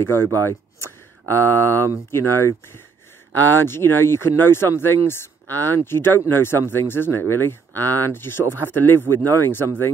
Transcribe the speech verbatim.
go by. Um, you know, and, you know, you can know some things and you don't know some things, isn't it, really? And you sort of have to live with knowing some things.